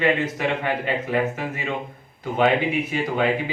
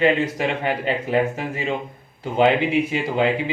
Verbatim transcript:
value इस तरफ है तो x लेस देन जीरो, तो y भी नीचे है तो y की